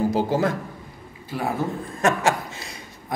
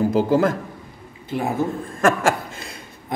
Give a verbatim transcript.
un poco más. Claro.